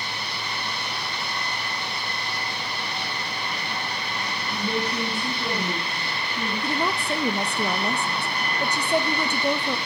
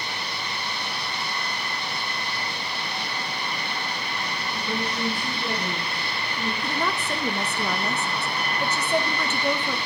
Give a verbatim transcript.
You did not say we must do our lessons, but you said we were to go for